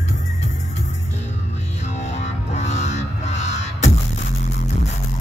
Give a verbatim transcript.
(no speech)